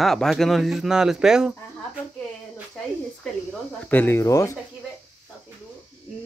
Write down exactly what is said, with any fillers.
Ah, ¿vas a que no le hiciste nada al espejo? Ajá, porque los chais es peligroso. Peligroso. Aquí ve, está así duro.